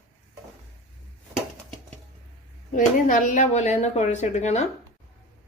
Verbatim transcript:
ഇനി നല്ലപോലെ തന്നെ കുഴച്ചെടുക്കണം.